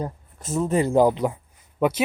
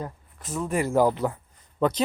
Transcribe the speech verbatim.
Kızılderili abla. Bakayım.